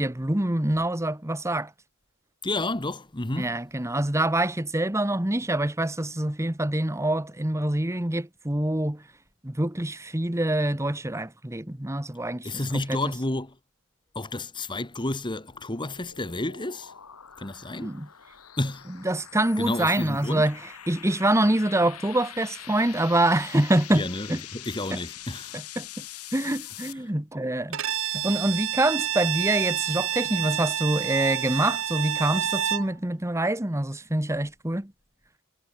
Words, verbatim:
der Blumenauser was sagt. Ja, doch. Mhm. Ja, genau. Also da war ich jetzt selber noch nicht, aber ich weiß, dass es auf jeden Fall den Ort in Brasilien gibt, wo wirklich viele Deutsche einfach leben. Ne? Also wo eigentlich Ist es nicht dort, komplettes- wo auch das zweitgrößte Oktoberfest der Welt ist? Kann das sein? Das kann gut Genau aus sein. diesem Also Grund? ich, ich war noch nie so der Oktoberfest-Freund, aber Ja, ne? Ich auch nicht. äh, und, und wie kam es bei dir jetzt jobtechnisch? Was hast du äh, gemacht? So, wie kam es dazu mit, mit den Reisen? Also das finde ich ja echt cool.